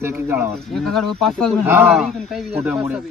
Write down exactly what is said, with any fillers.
एक झाडावर पाच पाच